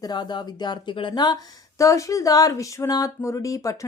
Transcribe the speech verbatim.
ವಿದ್ಯಾರ್ಥಿಗಳನ್ನ ತಹಶೀಲ್ದಾರ್ ವಿಶ್ವನಾಥ್ ಮುರುಡಿ ಪಟ್ಟಣ